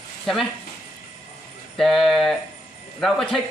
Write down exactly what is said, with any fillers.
ใช่ไหมแต่เราก็ใช้